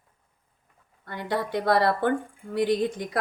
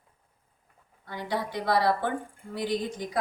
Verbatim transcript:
आणि दहा ते बारा आपण मिरी घेतली.